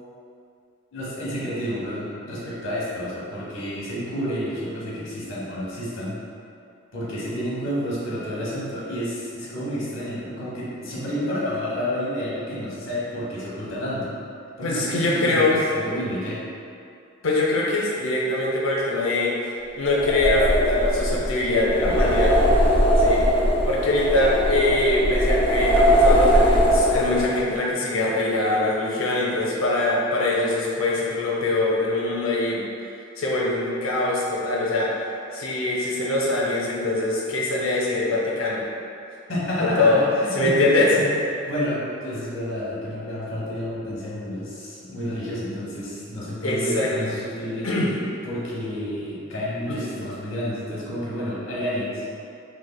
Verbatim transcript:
Los- el secreto digo, respecto a esto, o sea, ¿por qué se encubre el hecho pues de que existan o no existan? ¿Por qué se tienen códigos pero todo el asunto? Y es, es como muy extraño, como que siempre hay un panorama raro ahí de algo que no se sabe por qué se oculta tanto. Porque Pues es que yo simplemente creo, sabemos lo mismo y ya. pues yo creo que es directamente por el tema de no querer afectar la susceptibilidad de la humanidad, ¿sí? Porque ahorita, eh, pese a que no pensamos antes, es mucha gente la que sigue arraigada a la religión, entonces para, para ellos eso puede ser lo peor del mundo y se vuelve un caos total. O sea, si existen los aliens, entonces, ¿qué sale a decir el Vaticano? Con todo, ¿sí me entiendes? Bueno, pues es verdad, que una gran parte de la potencia del mundo es muy religiosa, entonces no se puede olvidar también Exacto. su susceptibilidad porque caen muchos sistemas muy grandes. Entonces, como que bueno, hay aliens.